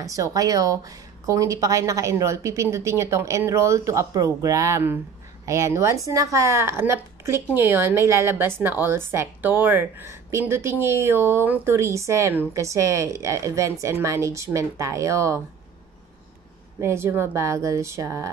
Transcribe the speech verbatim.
So, kayo, kung hindi pa kayo naka-enroll, pipindutin nyo tong enroll to a program. Ayan, once naka, na-click nyo yon, may lalabas na all sector. Pindutin nyo yung tourism, kasi uh, events and management tayo. Medyo mabagal siya.